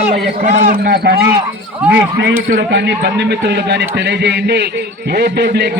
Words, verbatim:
ఎక్కడ ఉన్నా కానీ మీ స్నేహితులు కానీ బంధుమిత్రులు కానీ తెలియజేయండి. యూట్యూబ్